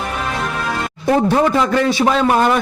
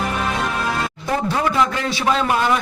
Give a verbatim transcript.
Uddhav ठाकरेंशिवाय Maharashtra